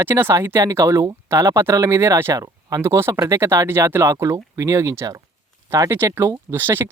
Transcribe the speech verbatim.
రచన సాహిత్యాన్ని కవులు తాళపత్రాల మీదే రాశారు. అందుకోసం ప్రత్యేక తాటి జాతుల ఆకులు వినియోగించారు. తాటి చెట్లు దుష్టశక్తి